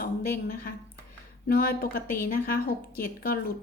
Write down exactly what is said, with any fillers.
สองเด้งนะคะน้อยปกตินะคะหกเจ็ดก็หลุด